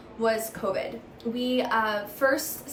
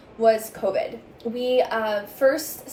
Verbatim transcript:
was COVID. We uh, first